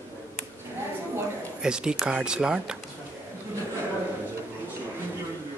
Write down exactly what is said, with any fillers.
S D card slot.